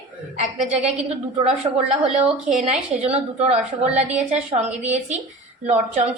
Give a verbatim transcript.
একটা জায়গায় কিন্তু দুটো রসগোল্লা হলেও খেয়ে নেয়, সেজন্য দুটো রসগোল্লা দিয়েছে, আর সঙ্গে দিয়েছি লটচম